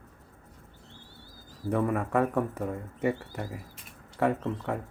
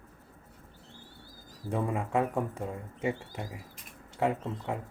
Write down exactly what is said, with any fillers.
너무나 깔끔 떨어요. 깨끗하게 깔끔 깔끔.